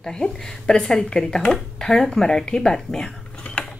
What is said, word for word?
आहेत प्रसारित करीत आहोत ठळक मराठी बातम्या।